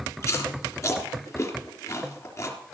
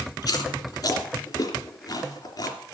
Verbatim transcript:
(no speech)